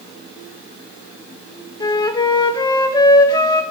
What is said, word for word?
(no speech)